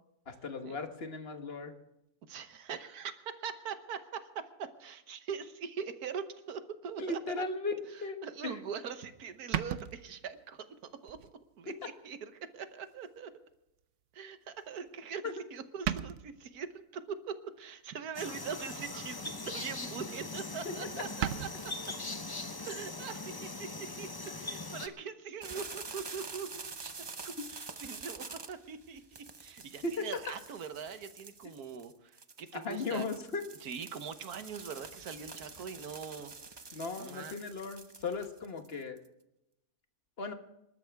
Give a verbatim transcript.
Hasta los Wargs tienen más lore. Sí, es cierto. Literalmente. Los Wargs sí tiene lore de Shaco, no. Verga. Qué gracioso, sí es cierto. Se me había olvidado ese chiste, está bien bueno. ¿Para qué sirve? Y ya tiene rato, ¿verdad? Ya tiene como... ¿Qué te años? Sí, como ocho años, ¿verdad? Que salió el Chaco y no... No, no ah. tiene lore. Solo es como que... Bueno,